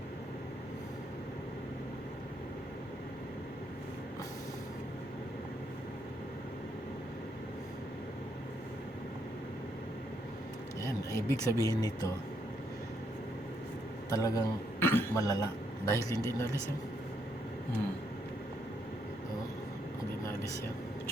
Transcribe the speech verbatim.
Yan, ibig sabihin nito talagang malala dahil hindi nalis yan. Hmm. Oh, hindi nalis yan.